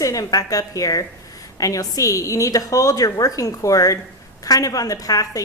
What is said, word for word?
spin it back up here, and you'll see you need to hold your working cord kind of on the path that